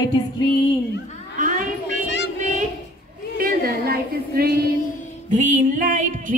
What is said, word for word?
Light is green. I feel great till the light is green. Green light, green.